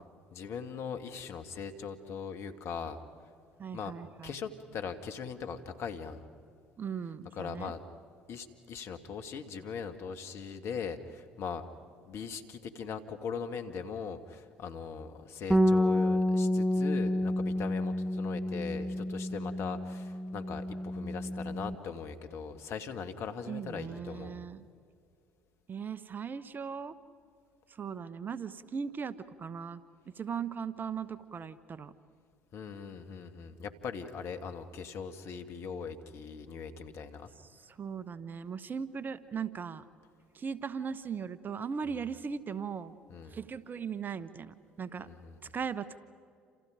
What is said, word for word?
自分の一種の成長というか、はいはいはい、まあ化粧って言ったら化粧品とか高いやん、うん、だからまあ、ね、一, 一種の投資、自分への投資で、まあ、美意識的な心の面でもあの成長しつつ、なんか見た目も整えて人としてまたなんか一歩踏み出せたらなって思うんやけど、最初何から始めたらいいと思う？えー、最初そうだね、まずスキンケアとかかな。一番簡単なとこから言ったら、うんうんうんうん、やっぱりあれ、あの化粧水、美容液、乳液みたいな。そうだね、もうシンプル。なんか聞いた話によると、あんまりやりすぎても結局意味ないみたいな、なんか使えば